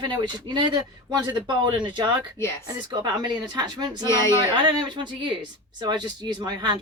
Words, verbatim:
know which is, you know, the ones with the bowl and a jug. Yes. And it's got about a million attachments. And yeah, I'm like, yeah. I don't know which one to use, so I just use my hand